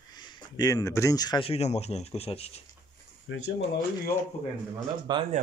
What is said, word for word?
Endi birinchi qaysi uydan boshlaymiz ko'rsatishni? Birinchi mana uy yopiq endi. Mana banya